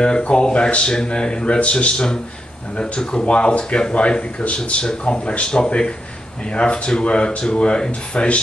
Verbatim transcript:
Uh, callbacks in, uh, in Red System, and that took a while to get right because it's a complex topic and you have to, uh, to uh, interface